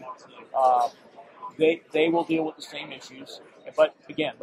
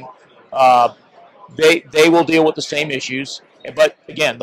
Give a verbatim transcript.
Uh, they they will deal with the same issues. But again, the